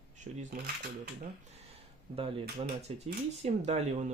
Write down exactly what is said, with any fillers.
що різного кольору. Да? Далі дванадцять і вісім, далі воно